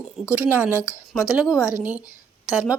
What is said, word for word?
గురునానక్ మొదలగు వారిని ధర్మ